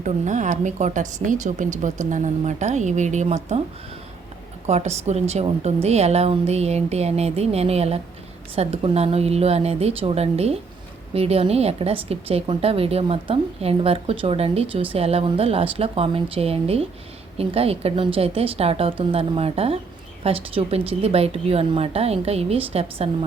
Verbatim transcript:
ఉన్న ఆర్మీ క్వార్టర్స్ని చూపించబోతున్నాను అనమాట. ఈ వీడియో మొత్తం క్వార్టర్స్ గురించే ఉంటుంది. ఎలా ఉంది ఏంటి అనేది, నేను ఎలా సర్దుకున్నాను ఇల్లు అనేది చూడండి. వీడియోని ఎక్కడ స్కిప్ చేయకుండా వీడియో మొత్తం ఎండ్ వరకు చూడండి. చూసి ఎలా ఉందో లాస్ట్లో కామెంట్ చేయండి. ఇంకా ఇక్కడ నుంచి అయితే స్టార్ట్ అవుతుందన్నమాట. ఫస్ట్ చూపించింది బయట వ్యూ అనమాట. ఇంకా ఇవి స్టెప్స్ అన్నమాట.